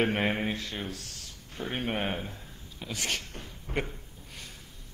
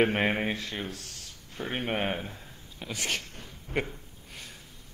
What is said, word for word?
Nanny, she was pretty mad.